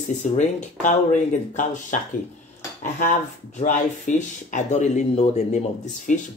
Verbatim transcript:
This is ring, cow ring and cow shaki. I have dry fish. I don't really know the name of this fish,